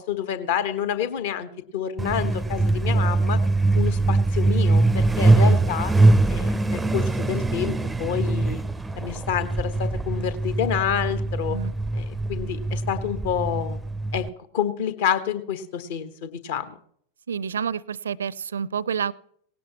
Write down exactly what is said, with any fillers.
dove andare, non avevo neanche, tornando a casa di mia mamma, uno spazio mio, perché in realtà nel corso del tempo poi la mia stanza era stata convertita in altro, e quindi è stato un po', ecco, complicato in questo senso, diciamo. Sì, diciamo che forse hai perso un po' quella